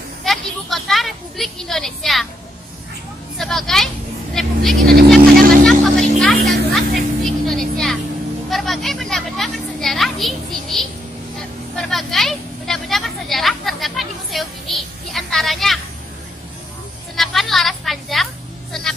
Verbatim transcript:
dan ibu kota Republik Indonesia. Sebagai Republik Indonesia pada masa pemerintahan darurat Republik Indonesia. Berbagai benda-benda bersejarah di sini, berbagai benda-benda bersejarah terdapat di museum ini. Di antaranya senapan laras panjang, senapan